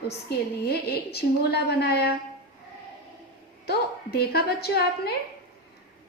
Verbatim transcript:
उसके लिए एक झिंगोला बनाया। तो देखा बच्चों आपने,